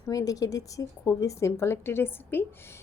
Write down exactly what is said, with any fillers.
আমি দেখিয়ে দিচ্ছি খুবই সিম্পল একটি রেসিপি।